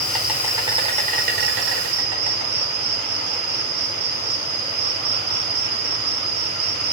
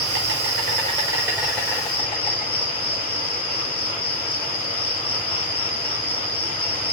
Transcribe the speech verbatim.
(no speech)